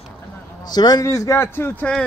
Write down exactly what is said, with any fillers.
Serenity's got two tens.